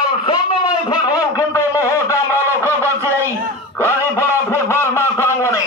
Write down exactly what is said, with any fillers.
কিন্তু এই মুহূর্তে আমরা লক্ষ্য করছি এই কালীপুরা ফুটবল মাঠ প্রাঙ্গণে